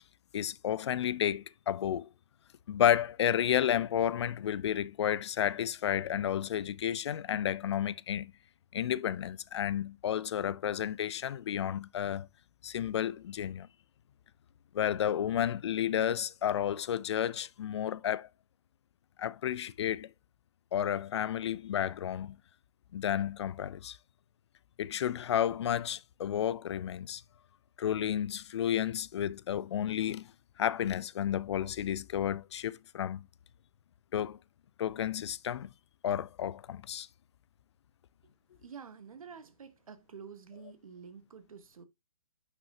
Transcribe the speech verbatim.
is oftenly take above, but a real empowerment will be required satisfied and also education and economic in- independence and also representation beyond a symbol genuine where the women leaders are also judged more ap- appreciate or a family background than comparison. It should have much work remains. Truly influence with uh, only happiness when the policy discovered shift from to- token system or outcomes. Yeah, another aspect uh, closely linked to so-